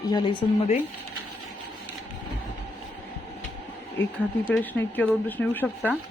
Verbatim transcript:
या लेसनमध्ये एखादी प्रश्न एक किंवा दोन प्रश्न येऊ शकता,